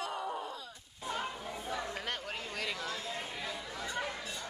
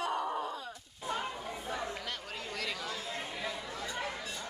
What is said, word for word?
Annette, what are you waiting on?